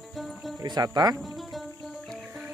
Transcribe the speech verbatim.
wisata